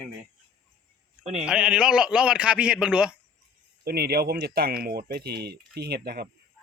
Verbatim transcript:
นี่ตัวนี้อันนี้ลองลองวัดค่าพีเอชเบิ่งดูตัวนี้เดี๋ยวผมจะตั้งโหมดไปที่พีเอชนะครับ